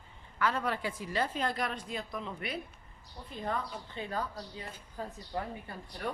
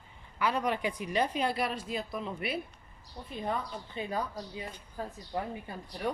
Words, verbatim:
على بركه الله. فيها كراج ديال الطوموبيل وفيها الدخيله ديال برينسيبال ملي كندخلو.